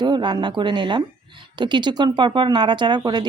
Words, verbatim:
একটু রান্না করে নিলাম। তো কিছুক্ষণ পরপর নাড়াচাড়া করে